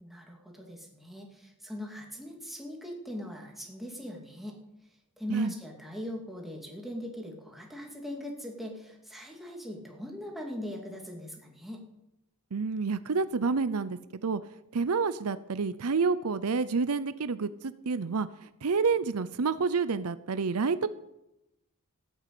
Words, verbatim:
なるほどですね。その発熱しにくいっていうのは安心ですよね。手回しや太陽光で充電できる小型発電グッズって災害時どんな場面で役立つんですかね？うん、役立つ場面なんですけど、手回しだったり太陽光で充電できるグッズっていうのは、停電時のスマホ充電だったりライト